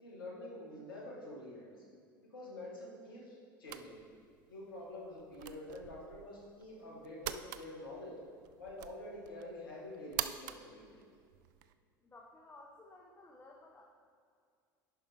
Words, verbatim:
The learning never truly ends because medicine keeps changing. New problems appear, and doctor must keep updating their knowledge while already carrying heavy daily responsibilities. Doctors also learn to live with